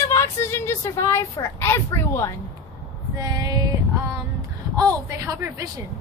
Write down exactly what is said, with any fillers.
Enough oxygen to survive for everyone. They, um, oh, they help your vision.